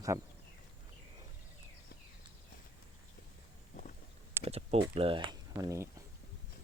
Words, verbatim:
ครับก็จะปลูกเลยวันนี้